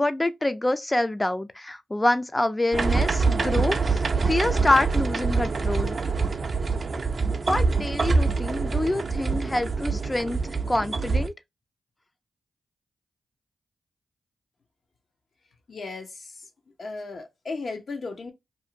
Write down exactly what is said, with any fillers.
what the triggers self doubt. Once awareness grow, fear start losing control. What daily routine do you think help to strength confident? Yes, uh, a helpful routine